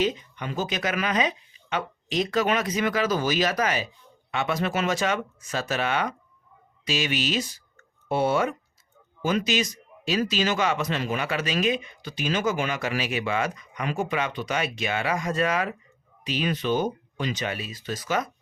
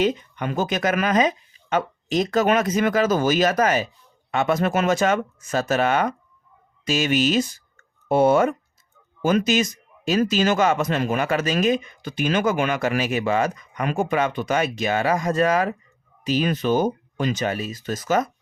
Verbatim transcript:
हमको क्या करना है, अब एक का गुणा किसी में कर दो वही आता है। आपस में कौन बचा अब, सत्रह, तेईस और उनतीस, इन तीनों का आपस में हम गुणा कर देंगे। तो तीनों का गुणा करने के बाद हमको प्राप्त होता है ग्यारह हजार तीन सौ उनचालीस। तो इसका